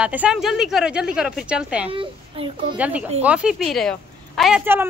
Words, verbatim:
आते शाम जल्दी करो जल्दी करो फिर चलते हैं। जल्दी करो। कॉफी पी रहे हो? आया चलो